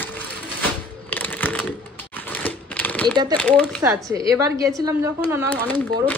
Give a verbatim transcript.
এটাতে ওটস আছে। এবার গেছিলাম যখন অনেক অনেক বড়